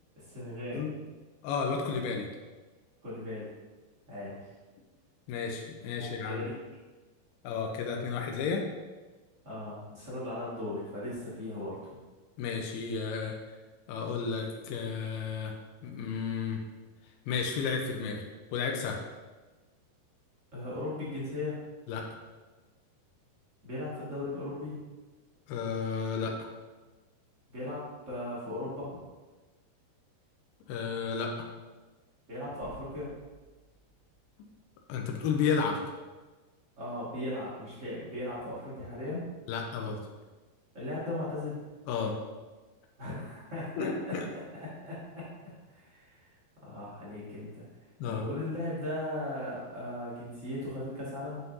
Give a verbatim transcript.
السنغال. اه الواد كوليبالي. كوليبالي. عاش. ماشي ماشي يا عم. ايه. اه كده اتنين واحد ليا. اه السنة اللي على الدور فلسه فيها برضه. ماشي آه، اقول لك آه، مم، ماشي في لعيب في دماغي ولعيب سهل. آه، أوروبي الجنسية. لا. بيلعب في الدوري الأوروبي. آه لا. بيلعب آه، في أوروبا. آه لا. بيلعب في أفريقيا. انت بتقول بيلعب. اه بيلعب مش لاعب، بيلعب في أفريقيا حاليا. لا برضه. اللاعب ده معتزل. اه. اه عليك انت. طب قول اه. اللاعب ده آه، جنسيته خدت كأس عالم.